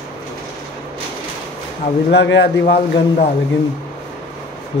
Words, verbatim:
अभी लग गया दीवार गंदा, लेकिन